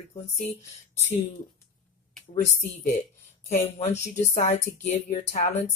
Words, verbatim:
frequency to receive it. Okay, once you decide to give your talents